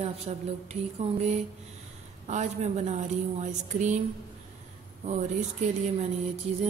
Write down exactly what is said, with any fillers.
आप सब लोग ठीक होंगे। आज मैं बना रही हूँ आइसक्रीम और इसके लिए मैंने ये चीज़ें